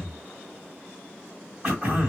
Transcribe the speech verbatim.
(no speech)